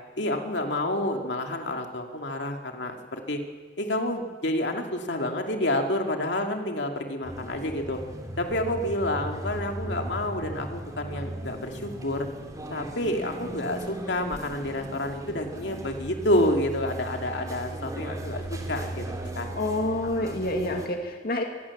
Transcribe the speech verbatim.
Iya, aku nggak mau, malahan orang tuaku marah karena seperti, "Ih, kamu jadi anak susah banget ya diatur, padahal kan tinggal pergi makan aja," gitu. Tapi aku bilang, "Kan aku nggak mau dan aku bukan yang nggak bersyukur, tapi aku nggak suka makanan di restoran itu dagingnya begitu," gitu. Ada ada ada sesuatu yang aku nggak suka gitu kan. Oh, iya iya, oke. Nah